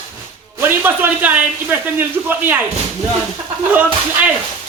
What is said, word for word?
วันนี้บอสวัสดีกันอีเบสเต็มเงินจุกกดนี่ไงเงินเงินไอ้